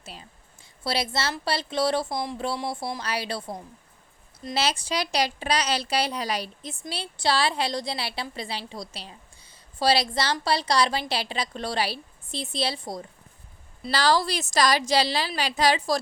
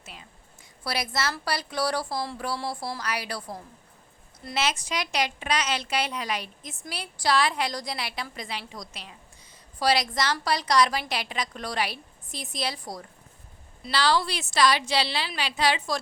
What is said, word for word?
हैं। For example chloroform, bromoform, iodoform. Next है tetra alkyl halide, इसमें चार हेलोजन एटम प्रेजेंट होते हैं। For example carbon tetra chloride, C C L four. Now we start general method for